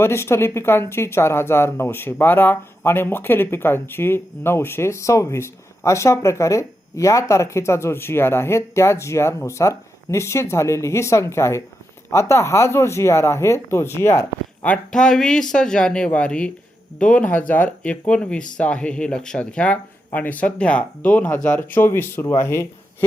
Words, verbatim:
वरिष्ठ लिपिकांची चार हजार नऊशे बारा आणि मुख्य लिपिकांची नऊशे सव्वीस. अशा प्रकारे या तारखेचा जो जी आर आहे त्या जी आर नुसार निश्चित झालेली ही संख्या आहे. आता हा जो जी आर आहे तो जी आर अठ्ठावीस जानेवारी दोन हजार एकोणवीसचा आहे हे लक्षात घ्या आणि सध्या दोन हजार चोवीस सुरू आहे.